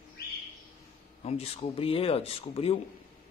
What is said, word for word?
Vamos descobrir ele, ó. Descobriu